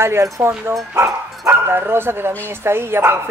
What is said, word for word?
al fondo, la rosa que también está ahí ya por fin.